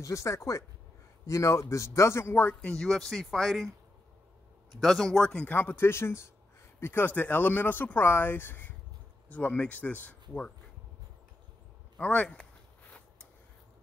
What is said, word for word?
It's just that quick. You know, this doesn't work in U F C fighting, doesn't work in competitions, because the element of surprise is what makes this work. All right.